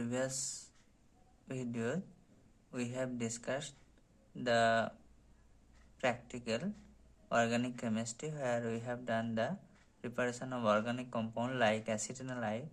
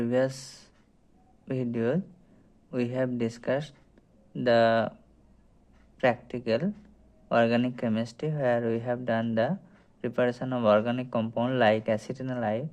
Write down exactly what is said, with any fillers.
Previous video we have discussed the practical organic chemistry, where we have done the preparation of organic compound like acetonolide,